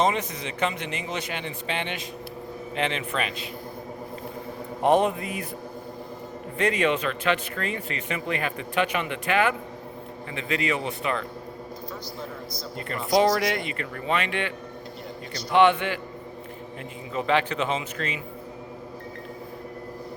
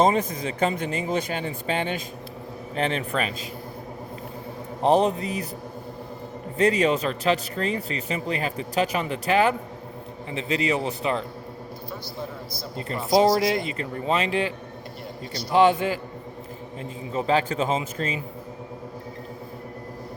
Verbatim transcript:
Bonus is it comes in English and in Spanish and in French. All of these videos are touchscreen, so you simply have to touch on the tab and the video will start. The first letter in simple you can forward it, you can rewind it, you can pause it, and you can go back to the home screen